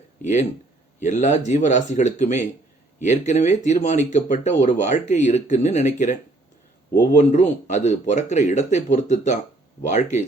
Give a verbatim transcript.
ஏன் எல்லா ஜீவராசிகளுக்குமே ஏற்கனவே தீர்மானிக்கப்பட்ட ஒரு வாழ்க்கை இருக்குன்னு நினைக்கிறேன். ஒவ்வொன்றும் அது பிறக்கிற இடத்தை பொறுத்து தான் வாழ்க்கை